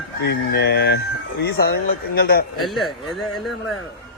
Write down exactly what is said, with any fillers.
പിന്നെ ഈ സാധനങ്ങളൊക്കെ നിങ്ങളുടെ